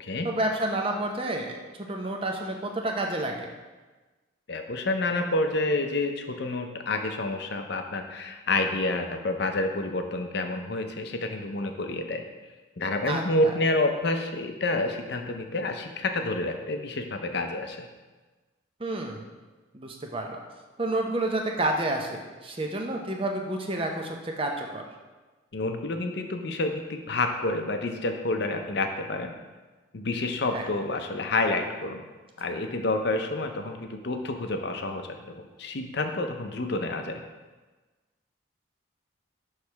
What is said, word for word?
ওকে। তো ব্যবসার নানা পর্যায়ে ছোট নোট আসলে কতটা কাজে লাগে? ব্যবসার নানা পর্যায়ে এই যে ছোট নোট আগে সমস্যা বা আপনার আইডিয়া, তারপর বাজারের পরিবর্তন কেমন হয়েছে সেটা কিন্তু মনে করিয়ে দেয়। ধারাবাহিক নোট আচ্ছা। নেওয়ার অভ্যাস এটা সিদ্ধান্ত নিতে আর শিক্ষাটা ধরে রাখতে বিশেষভাবে কাজে আসে। হুম, বুঝতে পারলাম। তো নোটগুলো যাতে কাজে আসে, সেজন্য কিভাবে গুছিয়ে রাখা সবচেয়ে কার্যকর? নোটগুলো কিন্তু একটু বিষয়ভিত্তিক ভাগ করে বা ডিজিটাল ফোল্ডারে আপনি রাখতে পারেন। বিশেষ শব্দ হ্যাঁ। বা আসলে হাইলাইট করুন। আর এতে দরকারের সময় তখন কিন্তু তথ্য খুঁজে পাওয়া সহজ হয় এবং সিদ্ধান্ত তখন দ্রুত নেওয়া যায়।